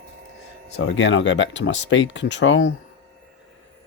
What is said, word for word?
So again, I'll go back to my speed control